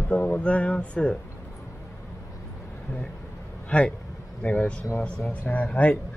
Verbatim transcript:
りがとうございます。はい。お願いします。すいません。はい。